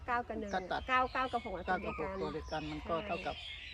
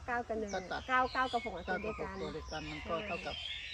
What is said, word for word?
เก้ากับหนึ่งเก้าเก้ากับหกตัวเดียวกันตัวเดียวกันมันก็เท่ากับ